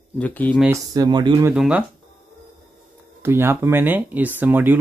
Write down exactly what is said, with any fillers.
जो कि मैं इस मॉड्यूल में दूंगा। तो यहाँ पर मैंने इस मॉड्यूल